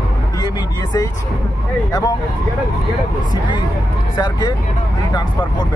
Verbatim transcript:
DME DSH এবং CP স্যারকে তিনি ট্রান্সফার করবেন।